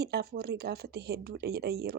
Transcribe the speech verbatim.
Miidhaaf warri gaafate hedduudha jedhan yeroo